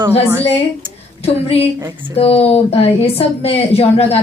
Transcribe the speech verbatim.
गजलें, ठुमरी, तो ये सब मैं जॉनरा